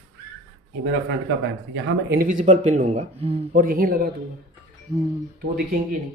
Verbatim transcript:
ये मेरा फ्रंट का बैंड है, यहाँ मैं इनविजिबल पिन लूँगा और यहीं लगा दूँगा तो दिखेंगी नहीं।